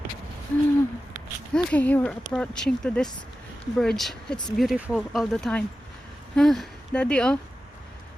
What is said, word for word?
Okay, we're approaching to this bridge. It's beautiful all the time. Daddy, oh,